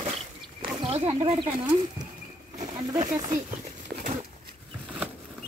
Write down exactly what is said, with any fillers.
ఒక రోజు ఎండబెడతాను, ఎండబెట్టేసి